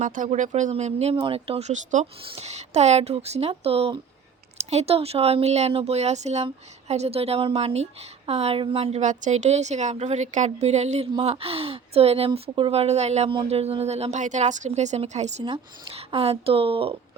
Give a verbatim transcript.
মাথা ঘুরে পড়ে যাবো, এমনি আমি অনেকটা অসুস্থ, তাই আর ঢুকছি না। তো এই তো সবাই মিলে এনে বই আসছিলাম। আর যে তো এটা আমার মানি, আর মানির বাচ্চা এটাই এসে আমরা ফের কাঠ বিড়ালির মা। তো এনে পুকুর পাড়ে যাইলাম, মন্দিরের জন্য যাইলাম। ভাই তার আইসক্রিম খাইছে, আমি খাইছি না। তো